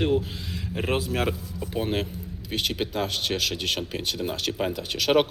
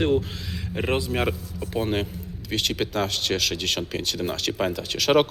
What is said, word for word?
tyłu. Rozmiar opony dwieście piętnaście sześćdziesiąt pięć siedemnaście. Pamiętajcie, szeroko